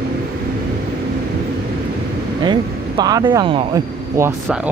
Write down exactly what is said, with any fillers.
哎，八辆哦，哎，哇塞哦。